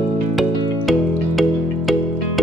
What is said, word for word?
(no speech)